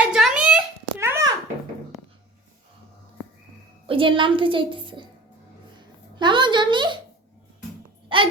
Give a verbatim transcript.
Johnny নামো ওই যে নামতে চাইতেছে নামো জনি